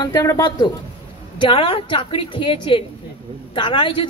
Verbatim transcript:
মানতে আমরা বাধ্য। যারা চাকরি খেয়েছেন তারাই যদি